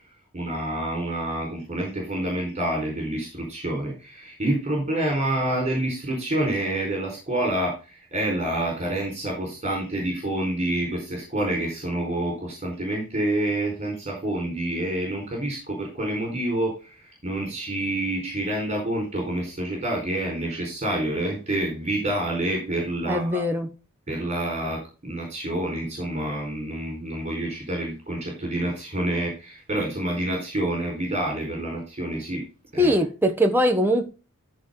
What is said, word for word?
una, una componente fondamentale dell'istruzione. Il problema dell'istruzione e della scuola è la carenza costante di fondi, queste scuole che sono co- costantemente senza fondi e non capisco per quale motivo non ci, ci renda conto come società che è necessario, veramente vitale per È la, vero. per la nazione, insomma, non, non voglio citare il concetto di nazione, però insomma di nazione, è vitale per la nazione, sì. Sì, Eh, perché poi comunque